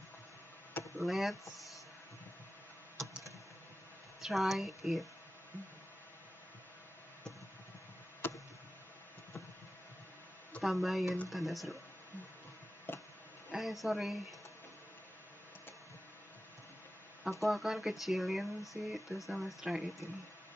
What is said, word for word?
let's try it. Tambahin tanda seru. Eh sorry, aku akan kecilin si tulisan let's try it ini.